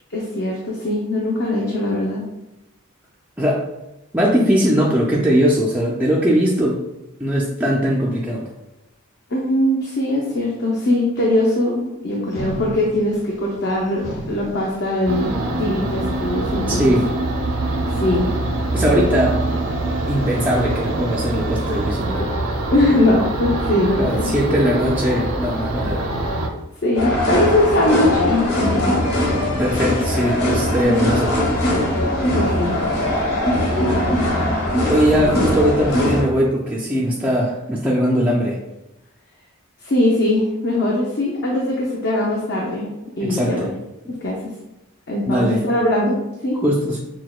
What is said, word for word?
Es cierto, sí, no, nunca lo he hecho, la verdad. O sea, más difícil, ¿no? Pero qué tedioso. O sea, de lo que he visto, no es tan, tan complicado. Mm, sí, es cierto, sí, tedioso, yo creo, porque tienes que cortar la pasta en tiritas, cruz, entonces, Sí. sí, O sea, ahorita, impensable que me ponga a hacer la pasta de mismo. no, sí, A no, las siete de la noche, no, no, no. no. sí, pero eso es algo chiquito, Perfecto, sí, entonces estaríamos nosotros. sí, Oye, ya justo ahorita más bien me voy porque sí, me está, me está agarrando el hambre. sí, sí, mejor, sí, antes de que se te haga más tarde y Exacto. ya, descanses. Eh, Vamos a estar Dale, hablando, ¿sí? justo.